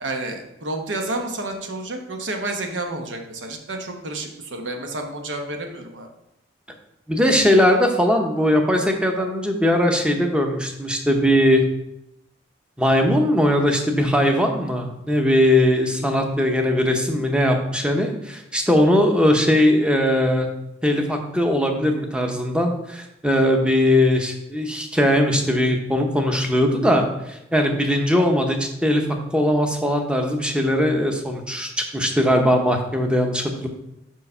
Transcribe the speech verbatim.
Yani promptu yazan mı sanatçı olacak yoksa yapay zeka mı olacak mesela? Cidden çok karışık bir soru. Ben mesela bunun cevabı veremiyorum abi. Bir de şeylerde falan bu yapay zekadan önce bir ara şeyde görmüştüm işte bir maymun mu ya da işte bir hayvan mı ne bir sanat ya gene bir resim mi ne yapmış hani işte onu e, şey e, telif hakkı olabilir mi tarzından e, bir hikayem işte bir konu konuşuluyordu da yani bilinci olmadığı için telif hakkı olamaz falan tarzı bir şeylere e, sonuç çıkmıştı galiba mahkemede yanlış hatırlamıyorum.